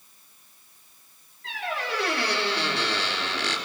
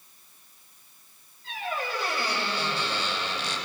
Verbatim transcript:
(no speech)